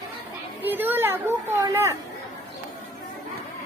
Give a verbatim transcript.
ಇದು ಲಘು ಕೋನ.